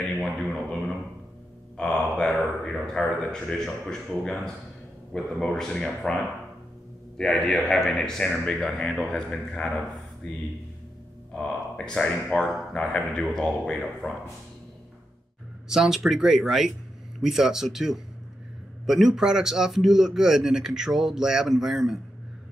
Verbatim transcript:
anyone doing aluminum uh, that are, you know, tired of the traditional push-pull guns with the motor sitting up front. The idea of having a center big gun handle has been kind of the uh, exciting part, not having to deal with all the weight up front. Sounds pretty great, right? We thought so too. But new products often do look good in a controlled lab environment.